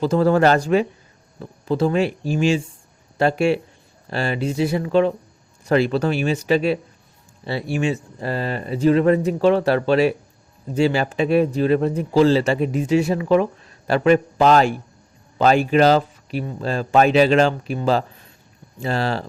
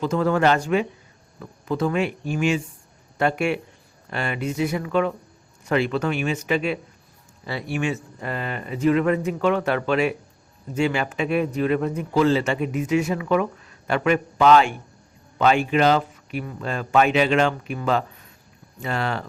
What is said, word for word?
প্রথমে তোমাদের আসবে, প্রথমে ইমেজটাকে ডিজিটেশন করো, সরি প্রথমে ইমেজটাকে ইমেজ জিও রেফারেন্সিং করো, তারপরে যে ম্যাপটাকে জিও রেফারেন্সিং করলে তাকে ডিজিটেশন করো, তারপরে পাই পাই গ্রাফ কিংবা পাই ডায়াগ্রাম কিংবা